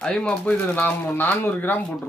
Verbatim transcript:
ஐ மப்பு இது நாம் நானூறு கிராம் போட்டுருவோம்.